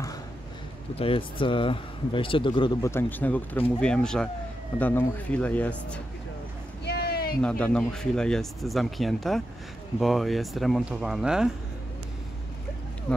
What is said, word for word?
Tutaj jest wejście do Ogrodu Botanicznego, o którym mówiłem, że na daną chwilę jest na daną chwilę jest zamknięte, bo jest remontowane.